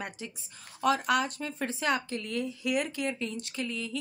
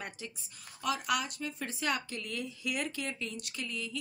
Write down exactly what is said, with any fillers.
cosmetics और आज मैं फिर से आपके लिए हेयर केयर रेंज के लिए ही